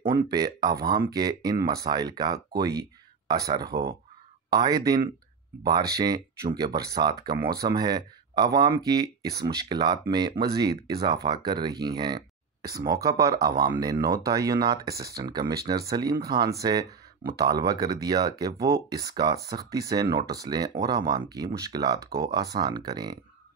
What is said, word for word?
उन पे अवाम के इन मसाइल का कोई असर हो। आए दिन बारिशें, चूँकि बरसात का मौसम है, अवाम की इस मुश्किलात में मज़ीद इजाफा कर रही हैं। इस मौका पर अवाम ने नौ तयनात असिस्टेंट कमिश्नर सलीम खान से मुतालबा कर दिया कि वो इसका सख्ती से नोटिस लें और अवाम की मुश्किलात को आसान करें।